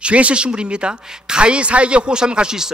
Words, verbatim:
죄의 신분입니다. 가이사에게 호소하면 갈 수 있어요.